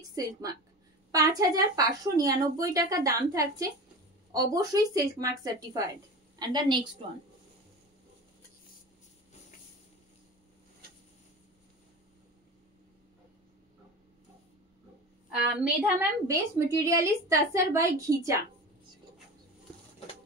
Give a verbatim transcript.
Silk mark, পাঁচ হাজার পাঁচশো নিরানব্বই টাকা দাম থাকছে, অবশ্যই silk mark certified. And the next one, Medha ma'am, best material is তাসার by ghicha.